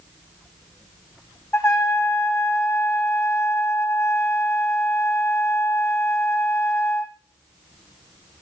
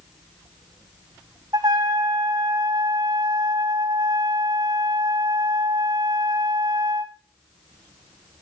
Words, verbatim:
(no speech)